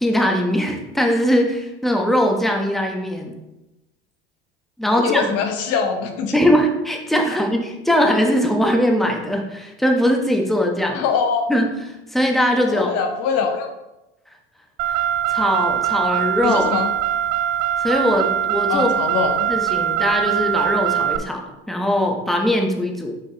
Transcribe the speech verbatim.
意大利面，但是是那种肉酱意大利面，然后酱你为什么要笑呢？因为酱还酱还是从外面买的，就不是自己做的酱，哦，所以大家就只有不会的，不会的，我刚炒炒了肉，你说什么？所以我我做哦，炒肉。事情大家就是把肉炒一炒，然后把面煮一煮，